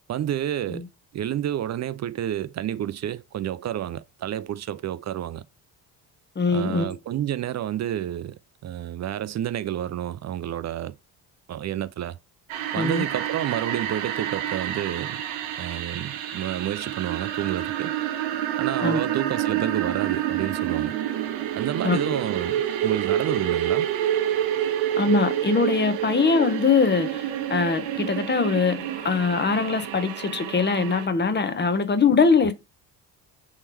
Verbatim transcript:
வந்து எழுந்து உடனே போயிட்டு தண்ணி குடிச்சு, கொஞ்சம் உட்காருவாங்க. தலைய புடிச்சு அப்படியே உட்காருவாங்க. ஆ ம், ம். கொஞ்ச நேரம் வந்து அ வேற சிந்தனைகள் வரணும் அவங்களோட அ எண்ணத்துல. ம். வந்ததுக்கப்புறம் மறுபடியும் போயிட்டு தூக்கத்த வந்து அ மு முயற்சி பண்ணுவாங்க தூங்குறதுக்கு. ஆனா ம். அவ்வளவா தூக்கம் சில பேருக்கு வராது அப்படின்னு சொல்லுவாங்க. அந்த மாரி ஆ. எதுவும் உங்களுக்கு நடந்தது உண்டுங்களா? ஆமா. என்னுடைய பையன் வந்து அ கிட்டத்தட்ட ஒரு அ ஆறாம் கிளாஸ் படிச்சுட்டு இருக்கையில என்ன பண்ணான், ந அவனுக்கு வந்து உடல்நிலை